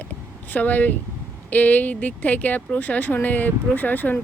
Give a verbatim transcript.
সবাই এই দিক থেকে প্রশাসনে প্রশাসন